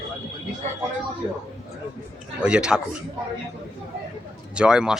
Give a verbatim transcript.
ওই যে ঠাকুর, জয় মা